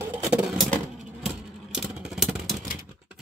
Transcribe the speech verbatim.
(no speech)